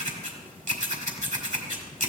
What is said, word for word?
(no speech)